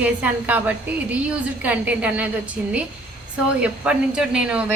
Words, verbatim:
చేశాను కాబట్టి reused content అనేది వచ్చింది. సో ఎప్పటి నుంచో నేను